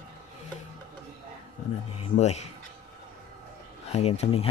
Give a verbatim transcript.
mười hai nghìn không trăm linh hai.